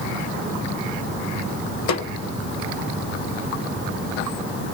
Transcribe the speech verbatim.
(no speech)